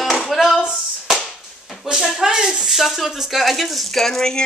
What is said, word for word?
Um, what else? Which I kind of sucks about this gun. I get this gun right here.